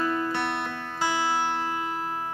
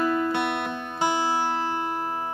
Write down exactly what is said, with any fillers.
(no speech)